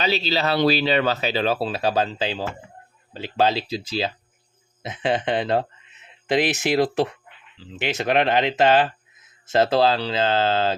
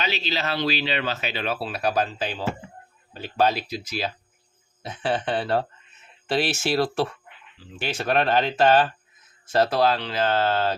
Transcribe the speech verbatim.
Balik ilahang winner mga kaidol, kung nakabantay mo. Balik-balik yun siya. No? three zero two. Okay, so karon arita sa ato ang uh,